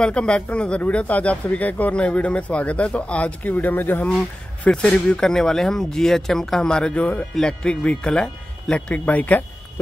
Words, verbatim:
Welcome back to another video. तो आज आप सभी का एक और नए वीडियो में स्वागत है। तो आज की वीडियो में जो हम फिर से रिव्यू करने वाले हैं हम जी एच एम का हमारा जो इलेक्ट्रिक व्हीकल है, इलेक्ट्रिक बाइक है। तो